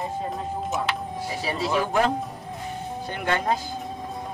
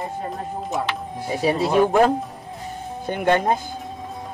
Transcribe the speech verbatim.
Sen na subang. Sen di subang. Sen ganas.